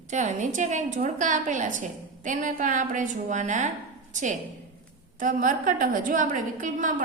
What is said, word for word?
ચાલો નીચે કંઈક જોડકા આપેલા છે તેને પણ આપણે જોવાના છે. તો મરકટ હજુ આપણે વિકલ્પમાં પણ